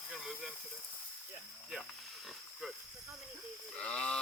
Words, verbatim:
You're going to move them today? Yeah. Yeah. Good. So how many days? Uh,